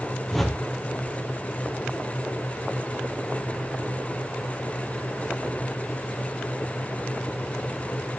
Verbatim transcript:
(no speech)